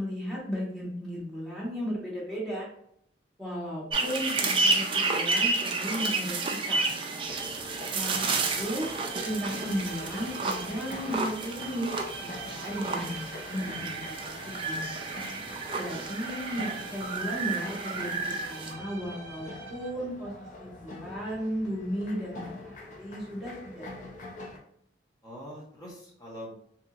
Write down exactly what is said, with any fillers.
melihat bagian pinggir bulan yang berbeda-beda, walaupun pinggir bulan ini menghadap kita. Lalu, bintang sembilan ada yang berarti ini, ada jadi nggak sebulan ya terjadi bersama, walaupun posisi bulan, bumi dan matahari sudah tidak. Oh, terus kalau